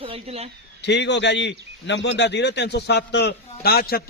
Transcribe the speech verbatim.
ठीक हो गया जी। नंबर ਦਾ ਜ਼ੀਰੋ ਤਿੰਨ ਸੌ ਸੱਤ ਦਸ ਛੱਤੀ